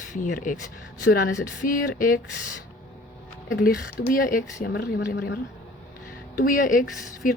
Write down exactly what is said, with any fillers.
vier x. So dan is dit vier x, ek lieg, twee x, jammer, jammer, jammer, jammer. twee x, vier